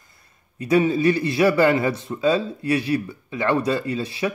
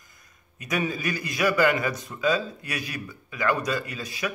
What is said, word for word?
إذن للإجابة عن هذا السؤال يجب العودة إلى الشك